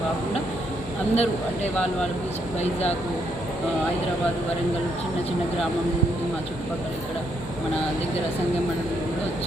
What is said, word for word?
కాకుండా అందరూ అంటే వాళ్ళు వాళ్ళు వైజాగ్, హైదరాబాద్, వరంగల్ చిన్న చిన్న గ్రామం నుండి మా చుట్టుపక్కల ఇక్కడ మన దగ్గర సంగం మండలం కూడా వచ్చి